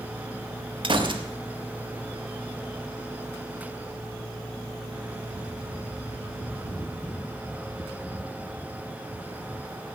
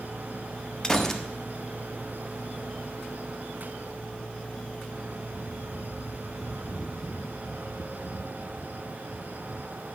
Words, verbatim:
(no speech)